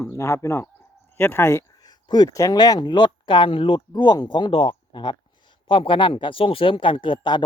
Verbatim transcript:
นะครับพี่น้องเฮ็ดให้พืชแข็งแรงลดการหลุดร่วงของดอกนะครับพร้อมกันนั้นก็ส่งเสริมการเกิดตา